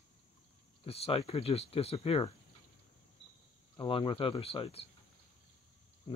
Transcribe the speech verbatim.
this site could just disappear along with other sites.